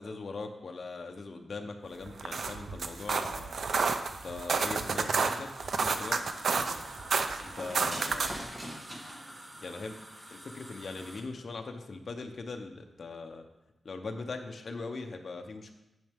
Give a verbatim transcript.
ازاز وراك ولا ازاز قدامك ولا جنبك، يعني فاهم انت الموضوع. انت راجل في انت يعني هي الفكره يعني اليمين والشمال اعتقد في البادل كده، انت لو الباد بتاعك مش حلو قوي هيبقى فيه مشكله.